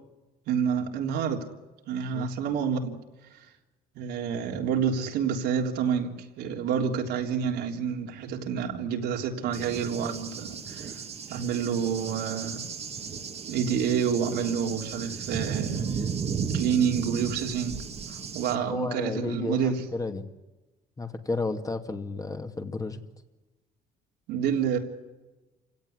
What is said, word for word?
الن- النهاردة يعني هسلمه اونلاين. آه، برضو تسليم بس هي داتا مايننج. آه، برضو كانت عايزين يعني عايزين حتة إن أجيب داتا ست بعد كده أجيله وأقعد أعمل له اي دي اي وأعمل له مش عارف كليننج وري بروسيسنج وبقى هو وكالة ال دي انا الموديل. فاكرها دي، انا فاكرها قلتها في ال في البروجكت. دي اللي